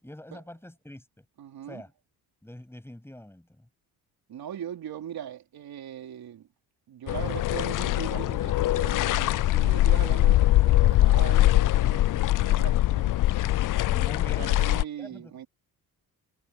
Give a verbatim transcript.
Y esa, esa parte es triste, Ujú. fea, de- definitivamente, ¿no? No, yo, yo, mira, eh, yo la verdad que en estos días hablando con, con un pana, me, me comentó eso, me pareció muy, Eso te- muy